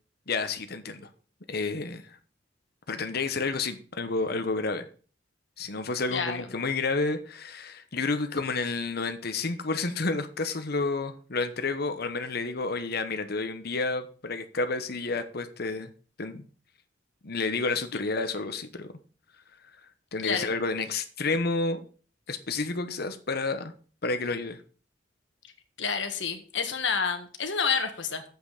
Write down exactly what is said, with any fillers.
Ya, sí, te entiendo. Eh, pero tendría que ser algo así, algo, algo grave. Si no fuese algo como Ya, que muy grave, yo creo que como en el noventa y cinco por ciento de los casos lo, lo entrego, o al menos le digo, oye, ya, mira, te doy un día para que escapes y ya después te, te- le digo a las autoridades o algo así, pero tendría que ser claro. algo de un extremo específico quizás para, para que lo ayude. Claro, sí. Es una, es una buena respuesta.